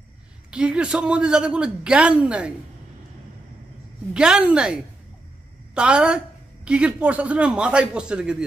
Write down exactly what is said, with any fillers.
Cricket সম্বন্ধে যাদের কোনো জ্ঞান নাই জ্ঞান নাই তারা ক্রিকেট প্রশাসনের মাথায় বসে রেখে দিয়েছে।